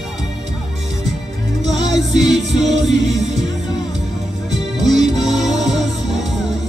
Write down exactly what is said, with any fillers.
I see stories we know.